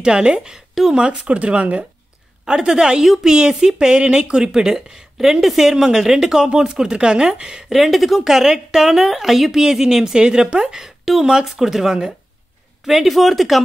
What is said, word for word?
Two marks கொடுத்துருவாங்க. அடுத்தது IUPAC பெயரினை குறிப்பிடு. ரெண்டு சேர்மங்கள் ரெண்டு காம்பவுண்ட்ஸ் கொடுத்துருக்காங்க. ரெண்டுத்துக்கும் கரெக்டான ஐயூபிஏசி நேம்ஸ் எழுதுகிறப்ப டூ மார்க்ஸ் கொடுத்துருவாங்க. Twenty fourth